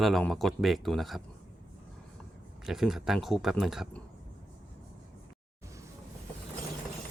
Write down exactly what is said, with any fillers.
เราลองมากดเบรกดูนะครับจะขึ้นขาตั้งคู่แป๊บหนึ่งครับ